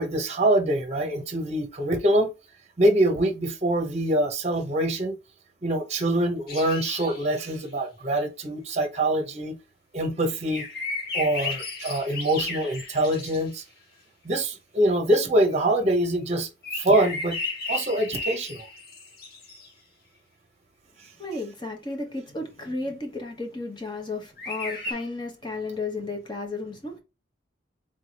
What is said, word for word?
this holiday, right, into the curriculum. Maybe a week before the uh, celebration, you know, children learn short lessons about gratitude, psychology, empathy, or uh, emotional intelligence. This, you know, this way the holiday isn't just fun, but also educational. Yeah, exactly. The kids would create the gratitude jars of or kindness calendars in their classrooms, no?